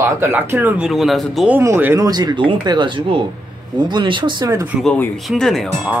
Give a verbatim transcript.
아까 라켈롤 부르고 나서 너무 에너지를 너무 빼가지고 오 분을 쉬었음에도 불구하고 힘드네요. 아.